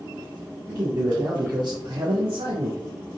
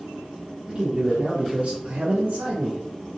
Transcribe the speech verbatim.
I can do it now because I have it inside me.